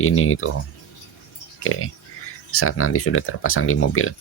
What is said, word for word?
ini gitu. Oke, saat nanti sudah terpasang di mobil.